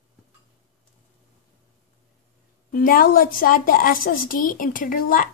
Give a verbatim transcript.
Now let's add the S S D into the